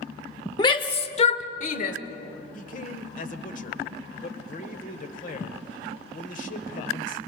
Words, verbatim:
Mister Penis! He came as a butcher, but bravely declared, when the ship comes,